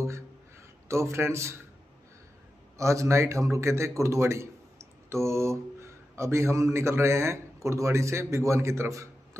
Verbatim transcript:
तो फ्रेंड्स आज नाइट हम रुके थे कुर्दवाड़ी, तो अभी हम निकल रहे हैं कुर्दवाड़ी से बिगवान की तरफ।